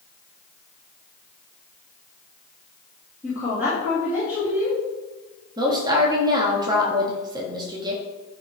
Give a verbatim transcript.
You call that providential, do you? "No starving now, Trotwood," said Mister Dick.